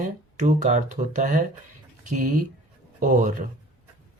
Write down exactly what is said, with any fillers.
To का अर्थ होता है की ओर।